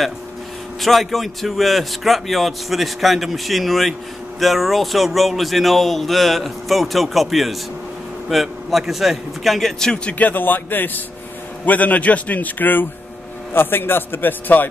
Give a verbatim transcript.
Try going to uh, scrap yards for this kind of machinery. There are also rollers in old uh, photocopiers. But like I say, if we can get two together like this with an adjusting screw, I think that's the best type.